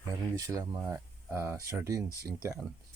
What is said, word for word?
Meron din sila mga uh, sardines in cans.